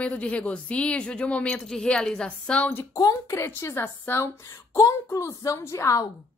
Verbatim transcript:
momento de regozijo, de um momento de realização, de concretização, conclusão de algo.